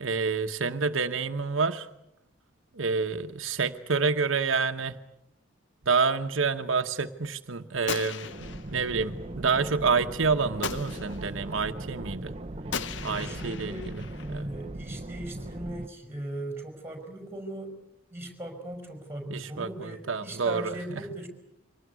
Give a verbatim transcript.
Ee, senin de deneyimin var. Ee, sektöre göre yani daha önce hani bahsetmiştin, ee, ne bileyim, daha çok I T alanında değil mi senin deneyim? I T miydi? I T ile ilgili. Evet. E, iş değiştirmek e, çok farklı bir konu. İş bakmak çok farklı bir İş konu bakmak, ve tamam, iş doğru. tercih etmek de çok